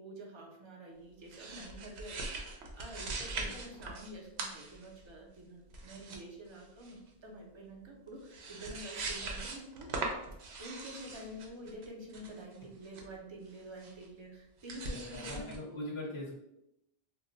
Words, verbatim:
Puja half an hour అయ్యి చేసాక స్నానం చేసుకుని తినొచ్చు కదా. తిన నేను చేసేదాకా మొత్తం అయిపోయినాక ఇప్పుడు ఇద్దరు ఏం చేసే టైము ఇదే టెన్షన్ ఉంటుంది. ఆయన తినలేదు, అది తినలేదు, ఆయన తినలేదు తిని